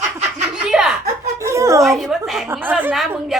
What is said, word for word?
เหี้ยโอ้ยว่าแต่งเรื่องนะมึงอย่า